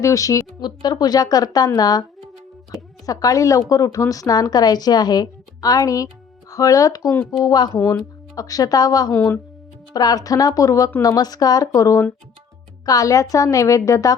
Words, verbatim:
दिवशी उत्तर पूजा करताना सकाळी लवकर उठून स्नान करायचे आहे आणि हळद कुंकू वाहून, अक्षता वाहून, प्रार्थनापूर्वक नमस्कार करून काल्याचा नैवेद्य दाखवून